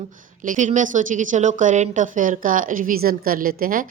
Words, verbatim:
लेकिन फिर मैं सोची कि चलो करंट अफेयर का रिवीजन कर लेते हैं।